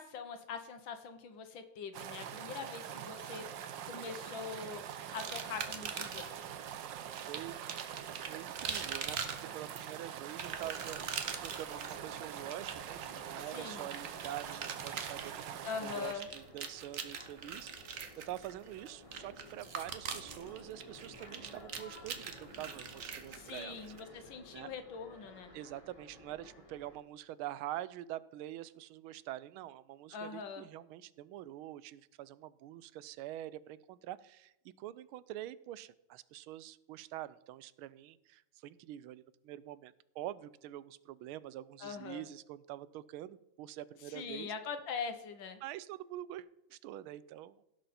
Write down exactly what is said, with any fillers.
a sensação que você teve, né? A primeira vez que você começou a tocar como D J? Foi, foi incrível, né? Porque pela primeira vez eu estava tocando uma coisa que eu gosto, né? Não era só ligado no computador, uhum. dançando e feliz. Eu estava fazendo isso, só que para várias pessoas, e as pessoas também estavam gostando do que eu estava mostrando para elas. Sim, você sentiu né? o retorno, né? Exatamente, não era tipo pegar uma música da rádio e dar play e as pessoas gostarem. Não, é uma música uhum. ali que realmente demorou, eu tive que fazer uma busca séria para encontrar. E quando encontrei, poxa, as pessoas gostaram. Então isso para mim foi incrível ali no primeiro momento. Óbvio que teve alguns problemas, alguns uhum. deslizes quando estava tocando, por ser a primeira Sim, vez. Sim, acontece, né? Mas todo mundo gostou, né? Então...